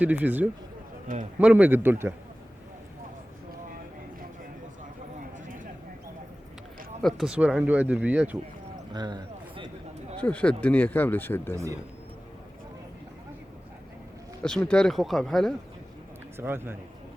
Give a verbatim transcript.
C'est difficile. Moi, je suis tout le temps. التصوير عنده أدبياته. شوف شاد الدنيا كاملة شادة هنا. اش من تاريخ وقع بحالها؟ سبعة وثمانين.